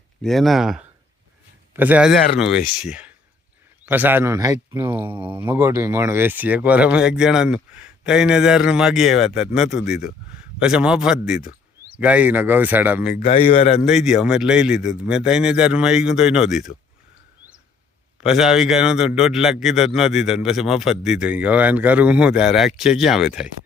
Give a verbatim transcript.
એના પછી હજારનું વેચીએ, પસાનું સાઠનું મગોટું મણ વેચીએ. એકવાર અમે એક જણાનું ત્રણ હજારનું માગી આવ્યા હતા, નહોતું દીધું. પછી મફત દીધું ગાયના ગૌશાળા. મેં ગાયવાળાને દઈ દે, અમે લઈ લીધું. મેં ત્રણ હજારમાં માગ્યું તો ન દીધું. પછી આવી ગયા નહોતું, દોઢ લાખ કીધો તો ન દીધો ને પછી મફત દીધો. હવે આને કરું શું, ત્યાં રાખીએ ક્યાં હવે થાય.